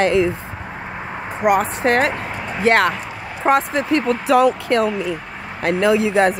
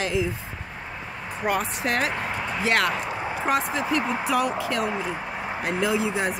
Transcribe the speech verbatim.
Guys, CrossFit? Yeah, CrossFit people, don't kill me. I know you guys are